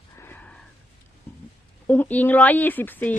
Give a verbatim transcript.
อุ๋งอิงร้อยยี่สิบสี่